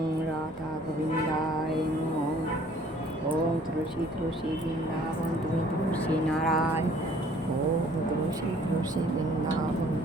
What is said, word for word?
রাধা গোবিন্দায় নমঃ। ওম তুলসী তুলসী বৃন্দাবন তুমি তুলসী নারায়ণ। ওম তুলসী তুলসী বৃন্দাবন।